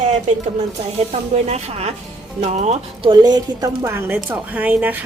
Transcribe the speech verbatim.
ร์เป็นกำลังใจให้ต้อมด้วยนะคะเนาะตัวเลขที่ต้อมวางและเจาะให้นะคะ